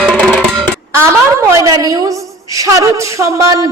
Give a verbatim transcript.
আমার ময়না নিউজ শারদ সম্মান